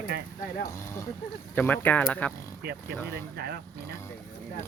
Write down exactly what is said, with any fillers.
ได้แล้วจะมัดก้าแล้วครับเสียบเสียบนี่เลยสายเปล่ามีนะ